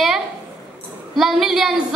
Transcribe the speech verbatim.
las millions